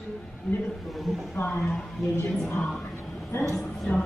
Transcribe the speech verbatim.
Liverpool via Regent's Park. First stop.